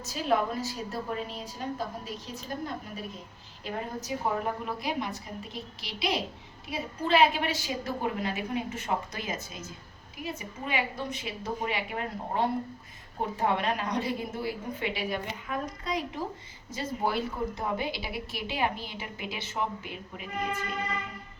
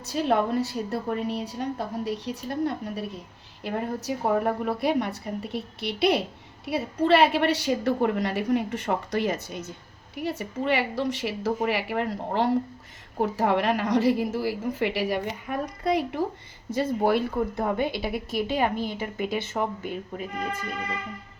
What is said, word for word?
হচ্ছে লবণে সেদ্ধ করে নিয়েছিলাম, তখন দেখিয়েছিলাম না আপনাদেরকে। এবার হচ্ছে করলাগুলোকে মাঝখান থেকে কেটে, ঠিক আছে, পুরো একেবারে সেদ্ধ করবে না, দেখুন একটু শক্তই আছে এই যে, ঠিক আছে, পুরো একদম সেদ্ধ করে একেবারে নরম করতে হবে না, নাহলে কিন্তু একদম ফেটে যাবে। হালকা একটু জাস্ট বয়েল করতে হবে। এটাকে কেটে আমি এটার পেটের সব বের করে দিয়েছি, এই দেখুন।